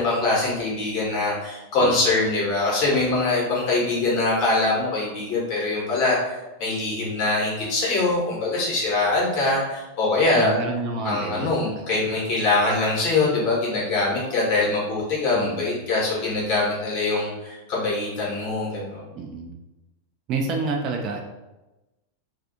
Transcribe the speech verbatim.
ibang klaseng kaibigan na concern, 'di ba? Kasi may mga ibang kaibigan na akala mo kaibigan pero yung pala may lihim na inggit sa'yo, kumbaga sisiraan ka o kaya Oo, meron ngang mga ang ano, ganyan. kay may kailangan lang sa'yo, 'di ba, ginagamit ka dahil mabuti ka, mabait ka, so ginagamit nila yung kabaitan mo, gano'n. Mm. Minsan nga talaga